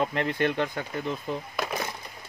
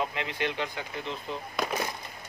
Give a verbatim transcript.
Shop में भी cell कर सकते हैं दोस्तों।